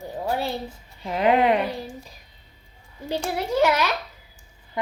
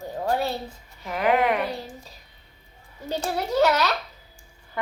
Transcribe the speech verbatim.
orange হ্যাঁ বেটা দেখি করে